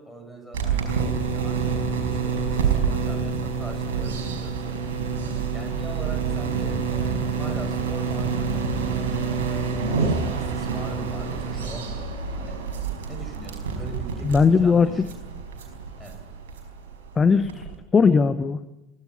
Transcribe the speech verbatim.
organizasyon karşılıyor. Yani genel olarak sence hala spor var mı? İstismar mı var? Hani, ne düşünüyorsun? Böyle bir bence bu artık evet. Bence spor ya bu.